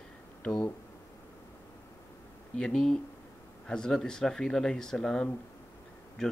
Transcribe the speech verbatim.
तो यानी हज़रत इसराफील अलैहिस्सलाम जो